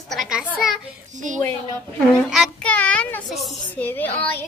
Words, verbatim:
nuestra casa. Sí. Bueno, acá no sé si se ve. Ay,